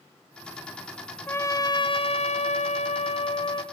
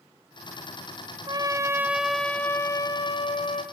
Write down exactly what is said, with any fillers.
(no speech)